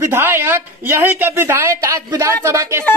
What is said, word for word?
विधायक यही के विधायक आज विधानसभा के